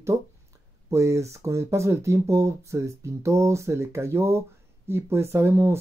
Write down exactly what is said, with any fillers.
pues con el paso del tiempo se despintó, se le cayó y pues sabemos